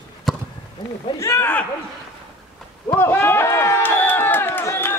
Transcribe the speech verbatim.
Борис, Борис, Борис.